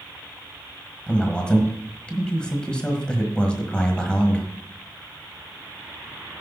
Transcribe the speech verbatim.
And now, Watson, didn't you think yourself that it was the cry of a hound?